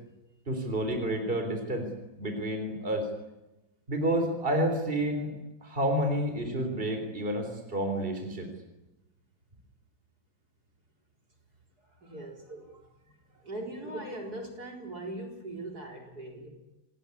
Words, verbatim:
to slowly create a distance between us because I have seen how many issues break even a strong relationships. Yes. And you know, I understand why you feel that way.